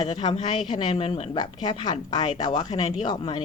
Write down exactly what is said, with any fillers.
อาจจะทำให้คะแนนมันเหมือนแบบแค่ผ่านไปแต่ว่าคะแนนที่ออกมา